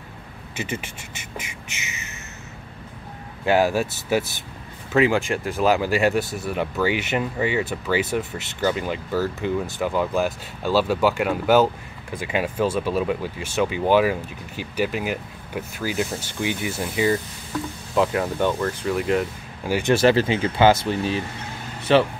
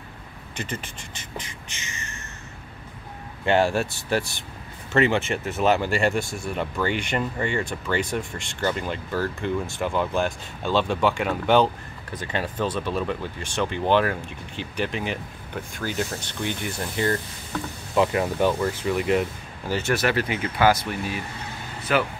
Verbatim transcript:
Yeah, that's that's pretty much it. There's a lot more. They have this as an abrasion right here. It's abrasive for scrubbing like bird poo and stuff off glass. I love the bucket on the belt because it kind of fills up a little bit with your soapy water, and you can keep dipping it. Put three different squeegees in here. Bucket on the belt works really good, and there's just everything you could possibly need. So